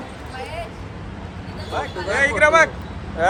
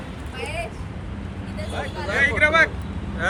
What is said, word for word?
इकडे बघ.